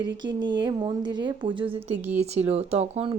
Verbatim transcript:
মেরিকে নিয়ে মন্দিরে পুজো দিতে গিয়েছিল। তখন